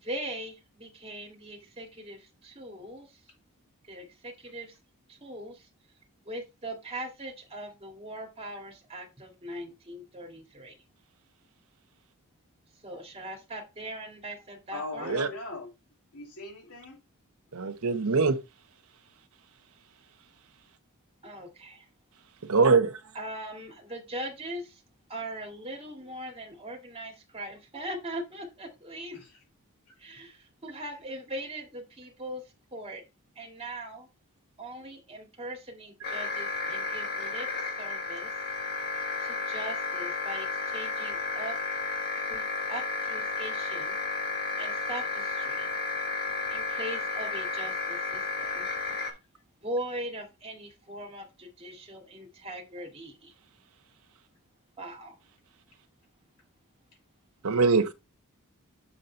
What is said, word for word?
They became the executive tools, the executive's tools with the passage of the War Powers Act of nineteen thirty-three. So should I stop there and dissect that oh, part? I don't know. You see anything? Sounds good to me. Okay. Go ahead. Um, the judges are a little more than organized crime families who have invaded the people's court and now only impersonate judges and give lip service to justice by exchanging up, obfuscation and sophistry in place of a justice system void of any form of judicial integrity. Wow. How many